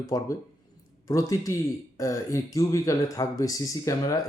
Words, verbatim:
পর্বে প্রতিটি কিউবিক্যালে থাকবে সিসি ক্যামেরা